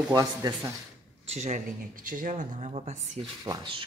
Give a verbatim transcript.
Eu gosto dessa tigelinha aqui. Tigela não, é uma bacia de plástico.